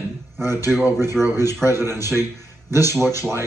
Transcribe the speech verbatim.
uh, to overthrow his presidency. This looks like